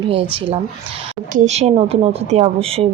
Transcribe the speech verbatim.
হয়েছিলাম। কে সে নতুন অতিথি অবশ্যই